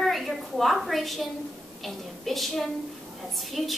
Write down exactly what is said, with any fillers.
your cooperation and ambition as future